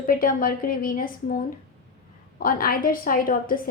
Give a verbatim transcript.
Jupiter, Mercury, Venus, Moon on either side of the